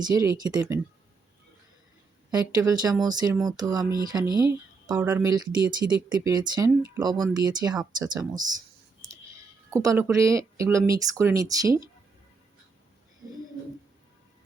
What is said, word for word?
যে রেখে দেবেন। এক টেবিল চামচের মতো আমি এখানে পাউডার মিল্ক দিয়েছি, দেখতে পেয়েছেন। লবণ দিয়েছি হাফ চা চামচ। খুব ভালো করে এগুলো মিক্স করে নিচ্ছি।